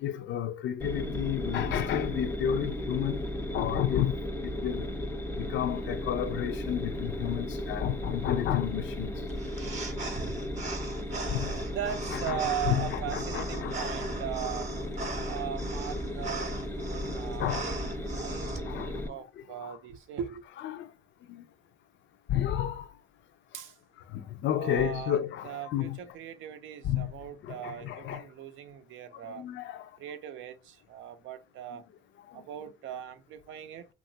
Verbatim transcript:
if uh, creativity will still be purely human or if it will become a collaboration between humans and intelligent machines. That's uh, a fascinating point, uh, uh, Mark. Uh, uh, I think of uh, the same. Okay, Uh, so the future creativity is about uh, human losing their uh, creative edge, uh, but uh, about uh, amplifying it.